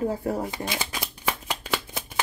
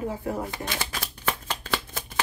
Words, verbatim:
Do I feel like that?